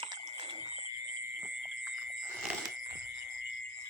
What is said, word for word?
(no speech)